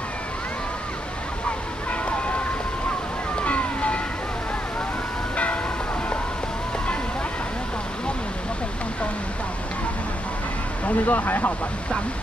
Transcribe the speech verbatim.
东西都还好吧，一张。